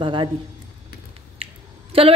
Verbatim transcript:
भगा दी। चलो